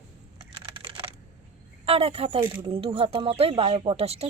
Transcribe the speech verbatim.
আর এক হাতায় ধরুন, দু হাতা মতোই বায়ো পটাশটা